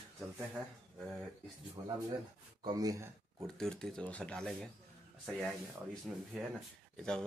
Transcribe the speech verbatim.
चलते हैं इस झोला में कमी है, कुर्ती उर्ती तो सब डालेंगे, सही आएंगे। और इसमें भी है ना इधर